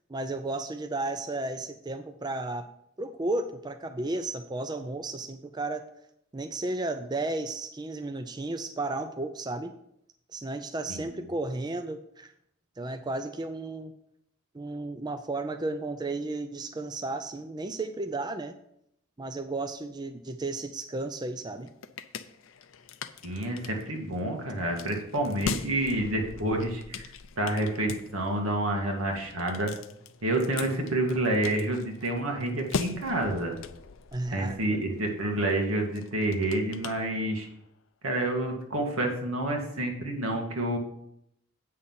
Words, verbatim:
mas eu gosto de dar essa, esse tempo para o corpo, para a cabeça, pós-almoço, assim, para o cara, nem que seja dez, quinze minutinhos, parar um pouco, sabe? Senão a gente está sempre correndo, então é quase que um, um, uma forma que eu encontrei de descansar, assim, nem sempre dá, né? Mas eu gosto de, de ter esse descanso aí, sabe? Sim, é sempre bom, cara, principalmente depois da refeição, dar uma relaxada. Eu tenho esse privilégio de ter uma rede aqui em casa. Esse, esse privilégio de ter rede, mas, cara, eu confesso, não é sempre não que eu